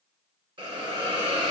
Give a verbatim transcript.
(no speech)